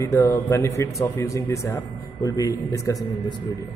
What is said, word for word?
The benefits of using this app will be discussing in this video.